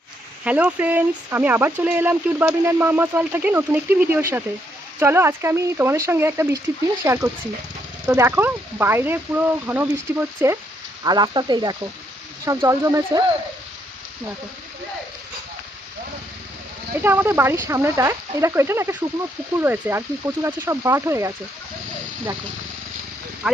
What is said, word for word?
Hello friends, আমি আবার চলে এলাম কিউট বাবিনার মামা ওয়ার্ল্ড থেকে নতুন একটি ভিডিওর সাথে। চলো আজকে আমি তোমাদের সঙ্গে একটা বৃষ্টির দিন শেয়ার করছি। তো দেখো বাইরে পুরো ঘন বৃষ্টি পড়ছে আর রাস্তাতেই দেখো সব জল জমেছে। দেখো এটা আমাদের বাড়ির সামনেটায়, এই দেখো এটা না একটা শুকনো পুকুর রয়েছে আর কি, কচু গাছে সব ভরাট হয়ে গেছে দেখো।